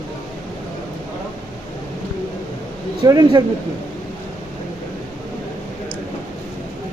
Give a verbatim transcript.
చూడండి సార్ మీకు